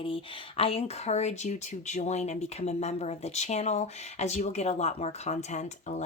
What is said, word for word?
I encourage you to join and become a member of the channel, as you will get a lot more content